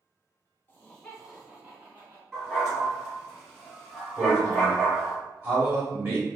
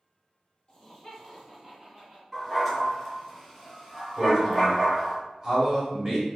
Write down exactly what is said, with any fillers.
Our main